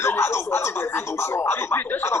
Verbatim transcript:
I don't, I don't, I don't, I don't, I don't,